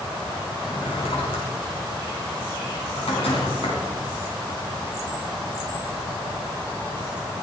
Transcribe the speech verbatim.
(no speech)